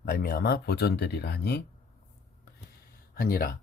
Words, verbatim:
말미암아 보존되리라 하니 하니라.